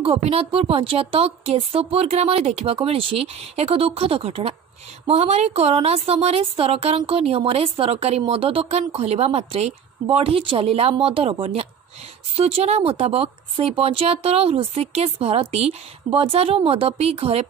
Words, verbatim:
गोपीनाथपुर पंचायत केशवपुर ग्राम में देखा मिली एक दुखद घटना। महामारी कोरोना समय सरकार नियम सरकारी मद दुकान खोलिबा मात्रे बढ़ी चलिला मदर बन्या। सूचना मुताबक से पंचायतर ऋषिकेश भारती बजार मद पी घरे